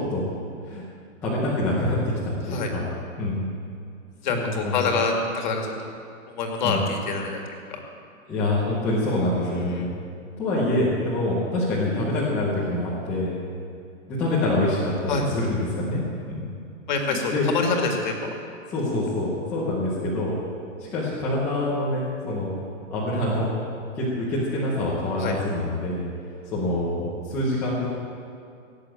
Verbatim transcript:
食べたくなくなってきたっていうはい。か、うん。じゃあ、もうちょっと体がなかなかちょっと重いものは受け入れられないというか。いや、ほんとにそうなんですよね。とはいえ、でも確かに食べたくなる時もあって、で、食べたら美味しかったりはい。とかするんですよね。うん。ま、やっぱりそう、たまで、に食べたいですよね、やっぱ。そうそうそう、そうなんですけど、しかし体のね、その油の受け受け付けなさは変わらはい。ずなので、その数時間